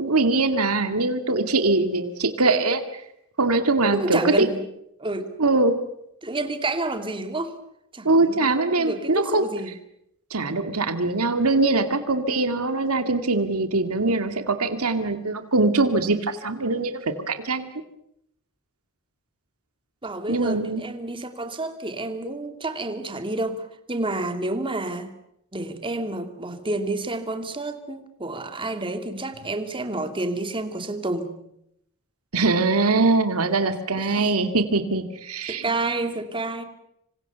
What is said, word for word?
Cũng bình yên à, như tụi chị thì chị kệ ấy. Không, nói chung là Cũng kiểu chẳng cứ thích. cần ừ, Ừ, tự nhiên đi cãi nhau làm gì đúng không? Chẳng ừ chả vấn đề, được cái nó tích không sự gì. chả động chạm gì nhau. Đương nhiên là các công ty nó nó ra chương trình thì thì đương nhiên nó sẽ có cạnh tranh, là nó cùng chung một dịp phát sóng thì đương nhiên nó phải có cạnh tranh chứ. Bảo bây Nhưng mà giờ em đi xem concert thì em cũng chắc em cũng chả đi đâu. Nhưng mà nếu mà để em mà bỏ tiền đi xem concert của ai đấy thì chắc em sẽ bỏ tiền đi xem của Sơn Tùng. à, hóa ra là Sky. Sky, Sky.